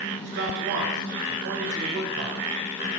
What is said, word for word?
Stop watch, according to the Woodcock.